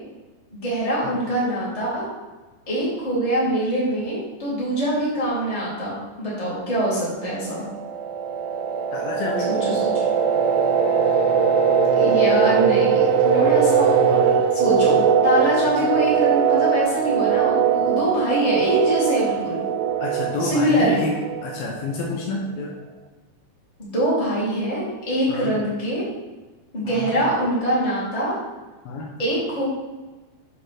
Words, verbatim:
गहरा उनका नाता, एक खो गया मेले में तो दूजा भी काम में आता। बताओ क्या हो सकता है ऐसा। अ- अच्छा, अभी सोचो सोचो। यार नहीं, थोड़ा सा और सोचो। ताला चाबी को एक रंग, मतलब ऐसा नहीं हुआ ना, वो दो भाई हैं एक जैसे हैं बिल्कुल, अच्छा, दो भाई हैं सिमिलर है। एक। अच्छा, फिर से पूछना जरा। दो भाई हैं एक हाँ रंग के, हाँ गहरा उनका नाता, हाँ। एक खो